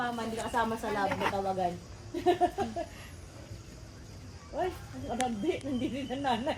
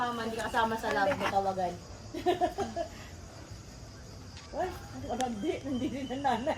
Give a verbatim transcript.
Hindi kasama sa lab mo tawagan. Uy, nagdi, nandito na nanay.